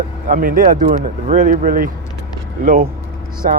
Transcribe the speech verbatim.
I mean, they are doing really, really low sound.